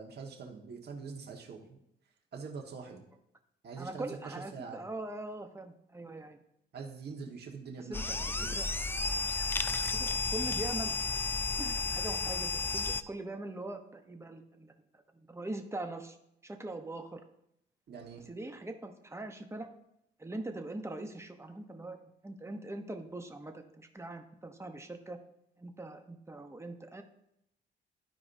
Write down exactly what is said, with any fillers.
مش عايز يشتغل بيتارجت بيزنس، عايز شغل، عايز يفضل صاحي، عايز انا يشتغل كل ستاشر انا اكيد ساعة، اه اه آه، فاهم، ايوه ايوه ايوه. عايز ينزل ويشوف الدنيا بس انت بنفسه. الفكره كل بيعمل حاجه محرجه، كل كل بيعمل اللي هو يبقى ال- ال- ال- الرئيس بتاع نفسه بشكل او باخر. يعني بس دي حاجات ما بتتحققش فعلا. اللي انت تبقى انت رئيس الشغل، عارف انت اللي هو انت انت انت البوس عامه، انت مش بتلاقي عام، انت صاحب الشركه، انت انت وانت